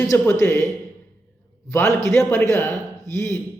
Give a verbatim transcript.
పోతే వాళ్ళకి ఇదే పనిగా ఈ